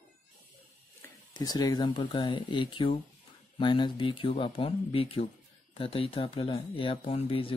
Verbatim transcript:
तिसरे एक्झाम्पल काय आहे, ए cube minus B cube upon B cube. तर आता इथं आपल्याला ए अपॉन बी इज